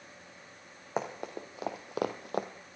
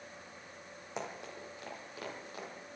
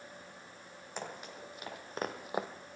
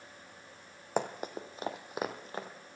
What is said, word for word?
(no speech)